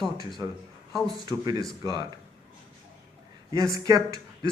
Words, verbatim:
thought to yourself, how stupid is God? He has kept this